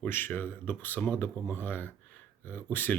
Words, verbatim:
Польща сама допомагає усіляко.